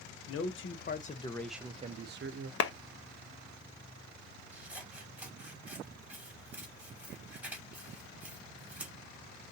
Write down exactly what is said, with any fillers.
No two parts of duration can be certain.